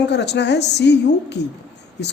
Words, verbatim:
का रचना है सी यू की।